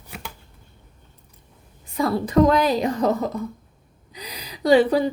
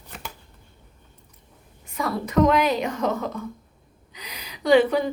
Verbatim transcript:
สองถ้วยโอ้หรือคุณ